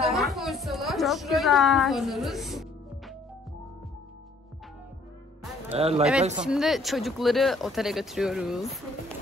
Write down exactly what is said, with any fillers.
Çok güzel. Evet, şimdi çocukları otele götürüyoruz.